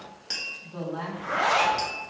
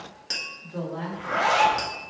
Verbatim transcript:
the left,